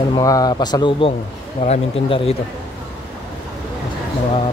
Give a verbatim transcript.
Mga pasalubong, maraming tinda rito. Mga